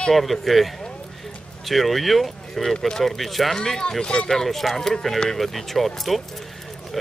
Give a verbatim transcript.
Ricordo che c'ero io, che avevo quattordici anni, mio fratello Sandro che ne aveva diciotto,